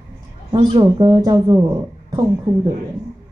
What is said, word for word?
然后这首歌叫做《痛哭的人》。